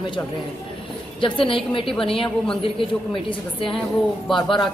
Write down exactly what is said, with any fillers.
में चल रहे हैं। जब से नई कमेटी बनी है वो मंदिर के जो कमेटी सदस्य हैं वो बार बार